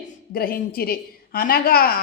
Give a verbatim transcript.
గ్రహించిరి. అనగా